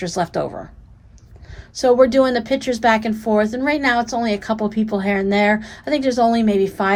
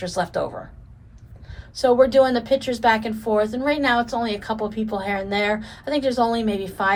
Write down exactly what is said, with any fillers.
pictures left over. So we're doing the pictures back and forth, and right now it's only a couple people here and there. I think there's only maybe five